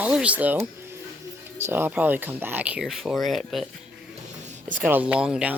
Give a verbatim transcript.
dollars though, so I'll probably come back here for it, but it's got a long down